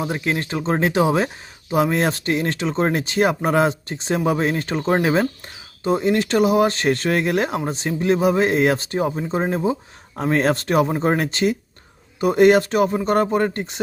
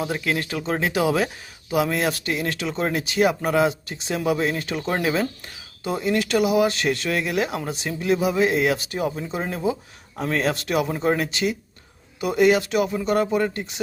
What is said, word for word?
আমাদেরকে ইনস্টল করে নিতে হবে। তো আমি অ্যাপসটি ইনস্টল করে নিচ্ছি, আপনারা ঠিক সেমভাবে ইনস্টল করে নেবেন। তো ইনস্টল হওয়া শেষ হয়ে গেলে আমরা সিম্পলিভাবে এই অ্যাপসটি ওপেন করে নেব। আমি অ্যাপসটি ওপেন করে নিচ্ছি। তো এই অ্যাপসটি ওপেন করার পরে ঠিক